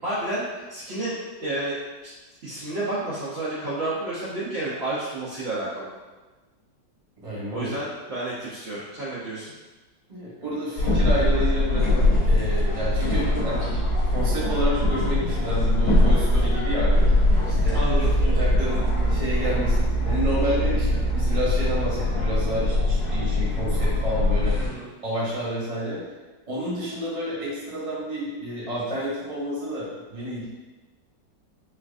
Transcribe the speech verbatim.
Harbiden skinin e, ismine bakmasam sadece cover'ı görsem dedim ki evet ağaç tutulmasıyla alakalı. Aynen. O yüzden ben net istiyorum. Sen ne diyorsun? Burada fikir ayrılığı yine bırakalım. Ee, yani çünkü konsept olarak çok hoşuma gitti. Lazım böyle Toy Story gibi yani. İşte anladım. Uçakların şeye gelmesi. Yani normalde biz biraz şeyden bahsettik. Biraz daha değişik konsept falan böyle avaçlar vesaire. Onun dışında böyle ekstradan bir e, alternatif olması da beni